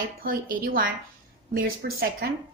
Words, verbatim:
nine point eight one meters per second